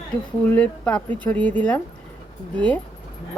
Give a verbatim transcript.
একটু ফুলের পাপড়ি ছড়িয়ে দিলাম, দিয়ে